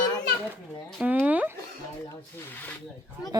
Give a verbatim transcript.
อืมเราซื้อเรื่อยๆ